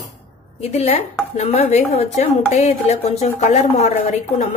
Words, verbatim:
இதுல நம்ம வேக வச்ச முட்டையை இதுல கொஞ்சம் கலர் மாறுற வரைக்கும் நம்ம